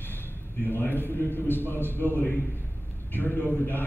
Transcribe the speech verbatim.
The Alliance for Nuclear Responsibility turned over documents